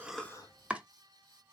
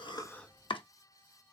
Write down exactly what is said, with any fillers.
(no speech)